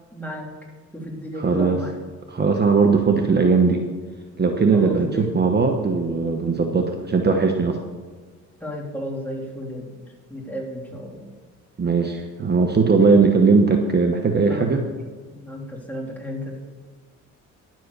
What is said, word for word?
معاك، شوف الدنيا كده خلاص. معاك. خلاص انا برضو فاضي في الايام دي، لو كده نبقى نشوف مع بعض ونظبطها عشان انت وحشني اصلا. طيب خلاص زي الفل يا كبير، نتقابل إن شاء الله. ماشي، انا مبسوط والله اني كلمتك. محتاج اي حاجة؟ أكتر. أكتر سلامتك يا حبيبي.